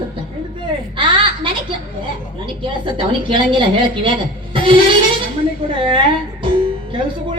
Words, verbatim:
ಆ ನನಗೆ ನನಗೆ ಕೇಳಿಸುತ್ತೆ ಅವನಿಗೆ ಕೇಳಂಗಿಲ್ಲ ಹೇಳ ಕಿವ್ಯಾಗ ನಮ್ಮನೆ ಕೂಡ ಕೆಲಸಗಳು